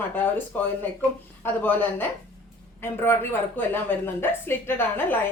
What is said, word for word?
ഒരു സ്ക്വയർ നെക്കും അതുപോലെ തന്നെ എംബ്രോയിഡറി വർക്കും എല്ലാം വരുന്നുണ്ട്. സ്ലിറ്റഡ് ആണ്, ലൈൻ